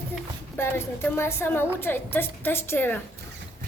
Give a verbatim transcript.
Березня, ти маєш саме лучше тестера.